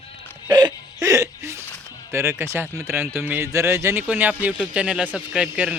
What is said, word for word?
तर कशा आहात मित्रांनो तुम्ही? जर ज्यांनी कोणी आपल्या यूट्यूब चॅनलला सबस्क्राईब कर